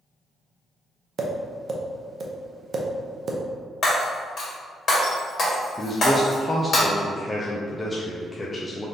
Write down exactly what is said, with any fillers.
It is just possible that a casual pedestrian catches